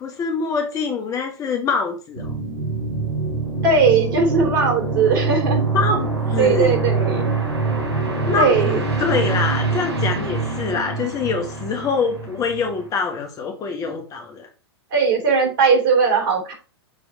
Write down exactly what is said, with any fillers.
不是墨镜，那是帽子哦。对，就是帽子。帽子。对对对。对对啦，这样讲也是啦，就是有时候不会用到，有时候会用到的。哎，有些人戴是为了好看。